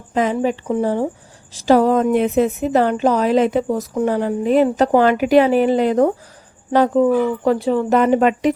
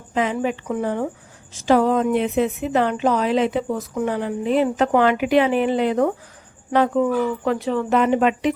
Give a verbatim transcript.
Pan పెట్టుకున్నాను. Stove on చేసేసి దాంట్లో ఆయిల్ అయితే పోసుకున్నానండి. ఎంత క్వాంటిటీ అని ఏం లేదు, నాకు కొంచెం దాన్ని బట్టి